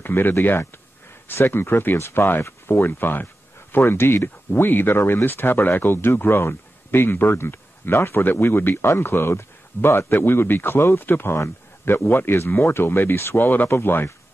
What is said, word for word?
committed the act. Second Corinthians five, four and five. For indeed, we that are in this tabernacle do groan, being burdened, not for that we would be unclothed, but that we would be clothed upon, that what is mortal may be swallowed up of life.